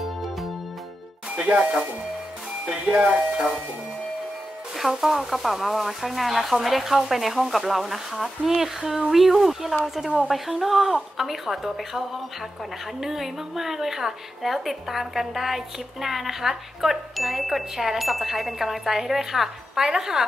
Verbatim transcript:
จะยากครับผมจะยากครับผมเขาก็เอากระเป๋ามาวางข้างหน้านะเขาไม่ได้เข้าไปในห้องกับเรานะคะนี่คือวิวที่เราจะดูออกไปข้างนอกเอามีขอตัวไปเข้าห้องพักก่อนนะคะเหนื่อยมากๆเลยค่ะแล้วติดตามกันได้คลิปหน้านะคะกดไลค์กดแชร์และ ซับสไครบ์ เป็นกำลังใจให้ด้วยค่ะไปแล้วค่ะ